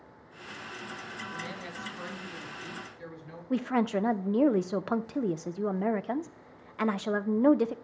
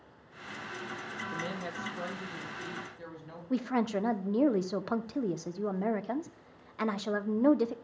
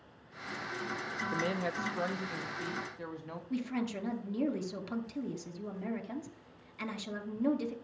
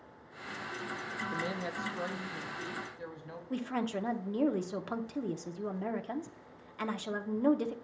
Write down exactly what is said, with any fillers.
The man had sprung to his feet. There was no... We French are not nearly so punctilious as you Americans, and I shall have no difficulty